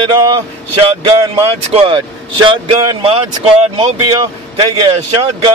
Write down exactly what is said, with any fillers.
Shotgun Mod Squad. Shotgun Mod Squad Mobile. Take a shotgun.